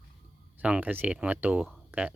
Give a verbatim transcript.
ช่องเกษตรหัวโตก็